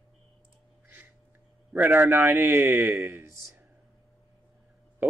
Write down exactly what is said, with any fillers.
Red R nine is